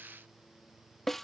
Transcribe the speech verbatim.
(no speech)